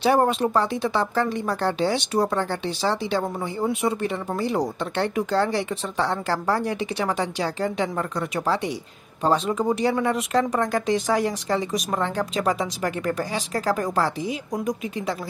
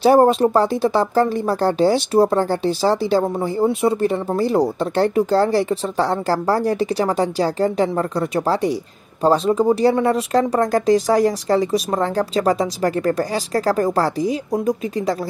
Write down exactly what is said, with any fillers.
Bawaslu Pati tetapkan lima kades, dua perangkat desa tidak memenuhi unsur pidana pemilu terkait dugaan keikutsertaan kampanye di Kecamatan Jagan dan Margorejo Pati. Bawaslu kemudian meneruskan perangkat desa yang sekaligus merangkap jabatan sebagai P P S ke K P U Pati untuk ditindaklanjuti